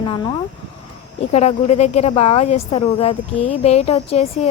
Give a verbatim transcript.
ఉన్నాను. ఇక్కడ గుడి దగ్గర బాగా చేస్తారు ఉగాదికి. బయట వచ్చేసి